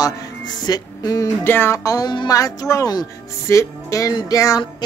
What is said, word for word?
Sitting down on my throne, sitting down